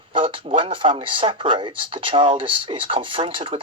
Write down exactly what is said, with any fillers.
But when the family separates, the child is, is confronted with